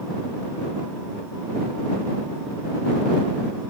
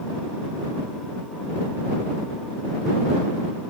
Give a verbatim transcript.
(no speech)